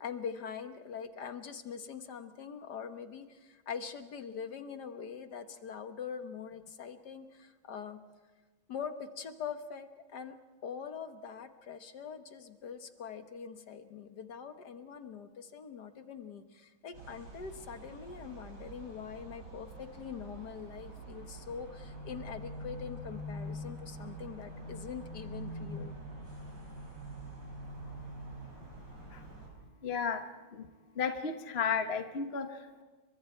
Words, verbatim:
I'm behind, like I'm just missing something, or maybe I should be living in a way that's louder, more exciting, uh, more picture perfect, and all of that pressure just builds quietly inside me without anyone noticing, not even me. Like until suddenly I'm wondering why my perfectly normal life feels so inadequate in comparison to something that isn't even real. Yeah, that hits hard. I think uh,